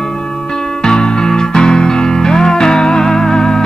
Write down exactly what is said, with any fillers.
(no speech)